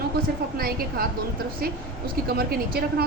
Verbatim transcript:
को सिर्फ अपना एक एक हाथ दोनों तरफ से उसकी कमर के नीचे रखना